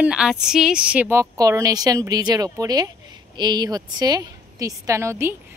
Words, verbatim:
আছি সেবক করোনেশন ব্রিজের ওপরে। এই হচ্ছে তিস্তা নদী।